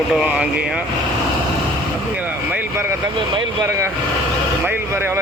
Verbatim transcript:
கூட்டம் அங்கேயும். மயில் பாருங்கள் தம்பி, மயில் பாருங்கள், மயில் பாரு எவ்வளோ